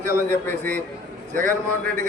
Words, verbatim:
చెప్పేసి జగన్మోహన్ రెడ్డి